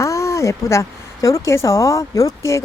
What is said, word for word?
아 예쁘다. 자, 이렇게 해서 열 개